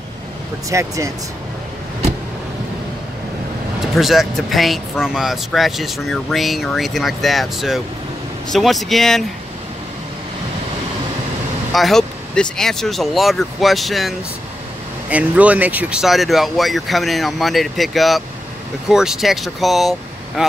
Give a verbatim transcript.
protectant to protect the paint from uh, scratches from your ring or anything like that. So, so once again, I hope this answers a lot of your questions and really makes you excited about what you're coming in on Monday to pick up. Of course, text or call.